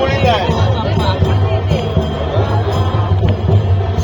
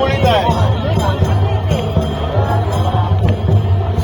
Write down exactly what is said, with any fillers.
आहे